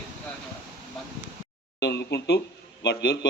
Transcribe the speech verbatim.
అనుకుంటూ వాటి జోలికి